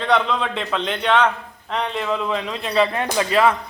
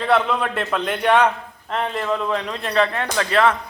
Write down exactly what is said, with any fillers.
ਕਰ ਲਓ ਵੱਡੇ ਪੱਲੇ ਜਾ ਐ ਲੈਵਲ ਇਹਨੂੰ ਚੰਗਾ ਘੈਂਟ ਲੱਗਿਆ।